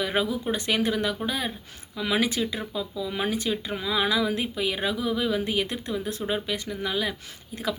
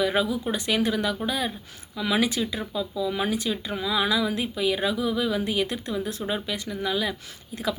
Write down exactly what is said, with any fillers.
ரகு கூட சேர்ந்துருந்தா கூட மன்னிச்சு விட்டுரு பார்ப்போம் மன்னிச்சு விட்டுருமா. ஆனால் வந்து இப்போ ரகுவை வந்து எதிர்த்து வந்து சுடர் பேசினதுனால இதுக்கப்புறம்